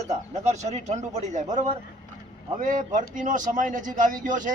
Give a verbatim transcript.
નકર શરીર ઠંડુ પડી જાય. બરોબર. હવે ભરતીનો સમય નજીક આવી ગયો છે.